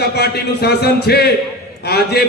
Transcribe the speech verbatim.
પાર્ટીનું શાસન છે. આજે